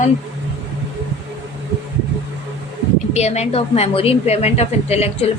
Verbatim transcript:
impairment of memory, impairment of intellectual